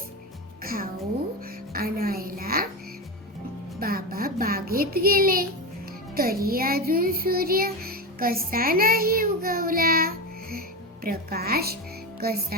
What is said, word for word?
खाऊ आणायला बाबा बागेत गेले, तरी अजून सूर्य कसा नाही उगवला, प्रकाश कसा